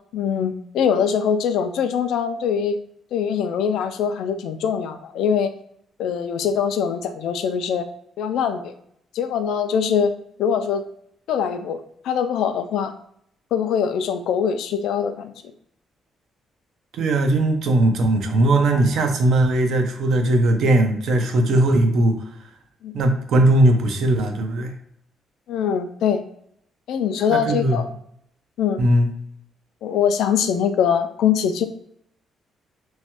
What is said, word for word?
嗯，因为有的时候这种最终章对于对于影迷来说还是挺重要的，因为呃有些东西我们讲究是不是不要烂尾，结果呢就是如果说又来一部拍的不好的话，会不会有一种狗尾续貂的感觉？对呀，就你总总承诺，那你下次漫威再出的这个电影再说最后一部，那观众就不信了，对不对？嗯，对。哎，你说他到这个，这个，嗯，嗯。我我想起那个宫崎骏。